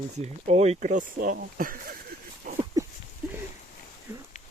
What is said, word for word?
Ой, краса!